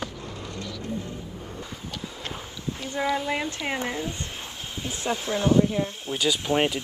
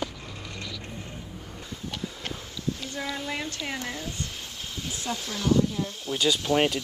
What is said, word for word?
These are our lantanas. He's suffering over here. We just planted